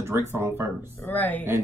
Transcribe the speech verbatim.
Drake song first. Right. And